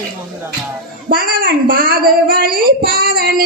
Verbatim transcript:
பகவன் பாது வழி பாதனை